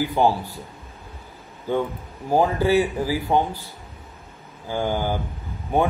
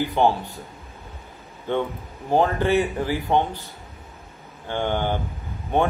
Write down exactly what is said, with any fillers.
reforms. The monetary reforms, uh,